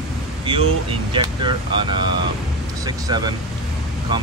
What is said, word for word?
fuel injector on a six seven